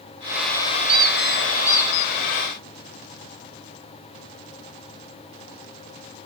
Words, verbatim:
(no speech)